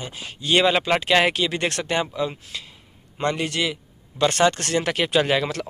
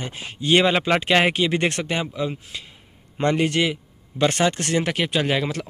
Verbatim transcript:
है। ये वाला प्लाट क्या है कि ये भी देख सकते हैं आप, मान लीजिए बरसात के सीजन तक ये चल जाएगा, मतलब